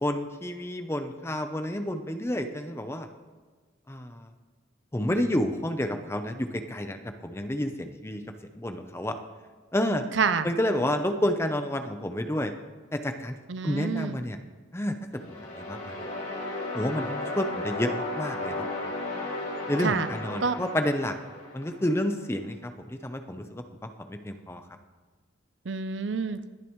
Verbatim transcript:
บ่นทีวี บ่นข่าว บ่นอะไรเงี้ย บ่นไปเรื่อย จน ที่แบบว่า อ่า ผมไม่ได้อยู่ห้องเดียวกับเขานะ อยู่ไกล ๆ นะ แต่ผมยังได้ยินเสียงทีวีกับเสียงบ่นของเขาอะ เออ ค่มันะ ก็เลยแบบว่ารบกวนการนอนกลางวันของผมไปด้วย แต่จากการที่อืคุณแนะนำมาม เนี่ย อา ถ้าเกิดผมทำอย่างงี้บ้างนะ ผมว่ามันช่วยผมได้เยอะมาก ๆ เลยครับ ในเรื่คอง่ะ ของการนอน ก็ เพราะว่าประเด็นหลักมันก็คือเรื่องเสียงนี่ครับผม ที่ทำให้ผมรู้สึกว่าผมพักผ่อนไม่เพียงพอครับ อืม